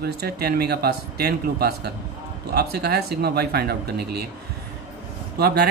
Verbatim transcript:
Register ten mega पास ten kilo pascal. तो आपसे कहा है सिग्मा वाई फाइंड आउट करने के लिए। तो आप डायरेक्ट